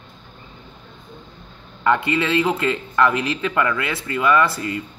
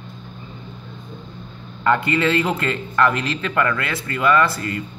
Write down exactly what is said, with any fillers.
Aquí le digo que habilite para redes privadas y